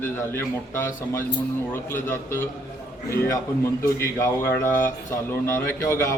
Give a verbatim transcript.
झाले मोठा समाज म्हणून ओळखलं जातं. हे आपण म्हणतो की गावगाडा चालवणारा किंवा गाव